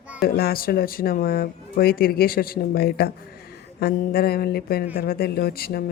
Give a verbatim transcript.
లాస్ట్లో వచ్చినాము, పోయి తిరిగేసి వచ్చినాం బయట. అందరం వెళ్ళిపోయిన తర్వాత వెళ్ళి వచ్చినాం.